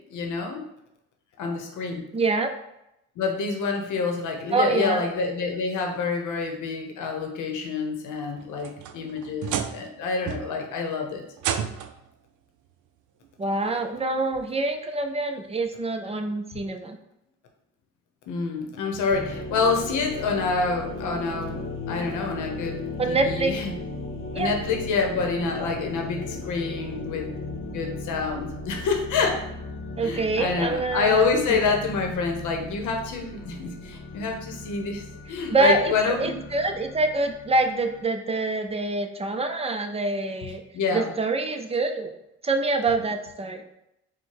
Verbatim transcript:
you know, on the screen. Yeah. But this one feels like, Oh yeah, yeah, like yeah. they, they, they have very very big uh, locations and like images. And I don't know, like I loved it. Wow. No, here in Colombia it's not on cinema. Mm, I'm sorry. Well, see it on a on a I don't know, on a good On Netflix. T V. Yeah. Netflix, yeah, but in a like in a big screen with good sound. I Okay. don't know. I Uh, always say that to my friends, like you have to, you have to see this. but Like it's one of it's good. It's a good like the the the, the trauma, uh, the the yeah. story is good. Tell me about that story.